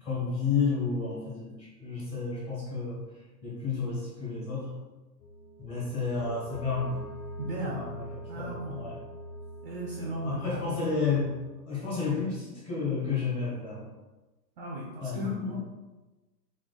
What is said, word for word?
comme ville où en fait, je je sais je pense que est plus touristique que les autres, mais c'est, heu, c'est Berne, Berne. la capitale, Ah bon? ouais. Excellent. Après je pense elle est je pense elle est plus petite que que Genève, Berne. Ah oui, parce Ouais. que mon